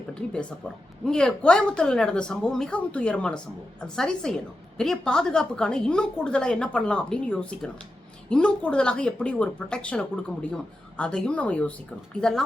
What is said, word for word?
பற்றி பேச போறோம். இங்க கோயம்புத்தூர்ல நடந்த சம்பவம் மிகவும் துயரமான சம்பவம். அது சரி செய்யணும். பெரிய பாதுகாப்புக்கான இன்னும் கூடுதலா என்ன பண்ணலாம் அப்படின்னு யோசிக்கணும். இன்னும் கூடுதலாக எப்படி ஒரு ப்ரொடெக்ஷனை கொடுக்க முடியும் அதையும் நம்ம யோசிக்கணும். இதெல்லாம்